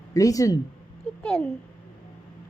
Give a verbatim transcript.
Listen. Listen.